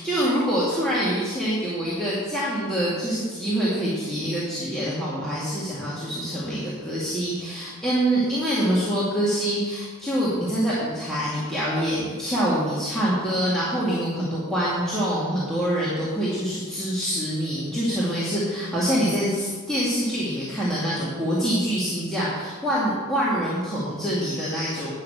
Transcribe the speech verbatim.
就如果突然有一天给我一个这样的就是机会，可以提一个职业的话，我还是想要就是成为一个歌星。嗯，因为怎么说，歌星就你站在舞台，你表演、你跳舞、你唱歌，然后你有很多观众，很多人都会就是支持你，你就成为是好像你在电视剧里面看的那种国际巨星这样，万万人捧着你的那一种。